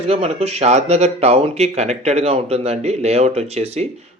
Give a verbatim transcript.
మనకు షాద్ నగర్ టౌన్కి కనెక్టెడ్గా ఉంటుందండి లేఅవుట్ వచ్చేసి.